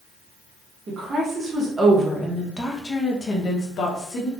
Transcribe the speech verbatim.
The crisis was over, and the doctor and attendants thought Sidney